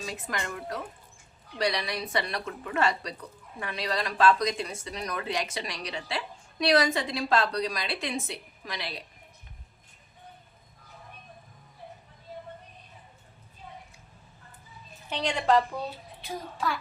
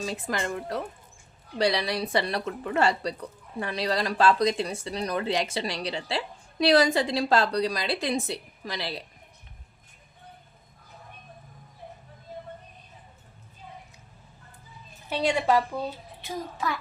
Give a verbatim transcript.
Mix ಮಾಡಿಬಿಟ್ಟು ಬೆಲ್ಲನ ಇನ್ನು ಸಣ್ಣ ಕುಟ್ಬಿಟ್ಟು ಹಾಕಬೇಕು. ನಾನು ಇವಾಗ ನಮ್ಮ ಪಾಪುಗೆ ತಿನ್ನಿಸ್ತೀನಿ, ನೋಡಿ ರಿಯಾಕ್ಷನ್ ಹೆಂಗಿರುತ್ತೆ. ನೀವು ಒಂದ್ಸತಿ ನಿಮ್ಮ ಪಾಪುಗೆ ಮಾಡಿ ತಿನ್ನಿಸಿ ಮನೆಗೆ. ಹೆಂಗಿದೆ ಪಾಪು?